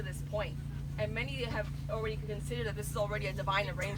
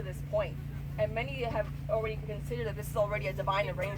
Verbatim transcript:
this point, and many have already considered that this is already a divine arrangement.